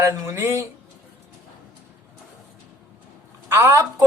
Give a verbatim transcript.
मुनि आपको